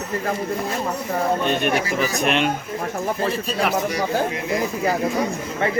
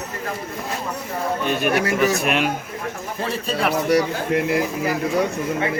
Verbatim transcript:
এই যে দেখতে পাচ্ছেন